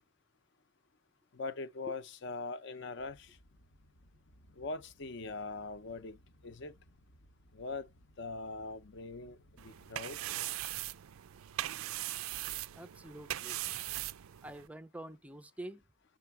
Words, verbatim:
But it was uh, in a rush. What's the uh, verdict? Is it worth uh, braving the crowd? Absolutely. I went on Tuesday